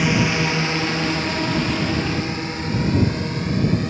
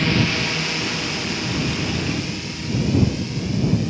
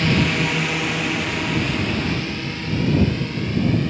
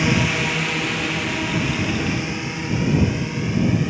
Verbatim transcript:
(no speech)